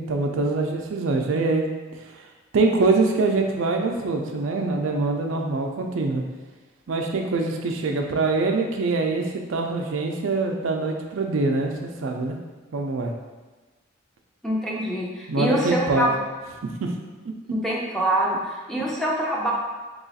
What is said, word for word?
toma todas as decisões. E aí, tem coisas que a gente vai no fluxo, né? Na demanda normal, contínua. Mas tem coisas que chegam para ele que aí se torna urgência da noite para o dia, né? Você sabe, né? Como é. Entendi. Bora e o seu trabalho... Bem claro. E o seu trabalho...